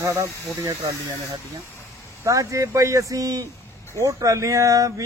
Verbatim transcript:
ਸਾਡਾ ਛੋਟੀਆਂ ਟਰਾਲੀਆਂ ਨੇ ਸਾਡੀਆਂ, ਤਾਂ ਜੇ ਬਈ ਅਸੀਂ ਉਹ ਟਰਾਲੀਆਂ ਵੀ